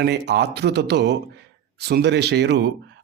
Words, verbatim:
అనే ఆతృతతో సుందరేశయ్యరు